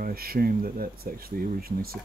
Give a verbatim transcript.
I assume that that's actually originally